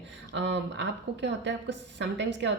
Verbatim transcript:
आपको क्या होता है, आपको समटाइम्स क्या होता